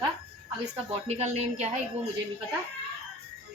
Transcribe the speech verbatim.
का। अब इसका बॉटनिकल नेम क्या है वो मुझे नहीं पता।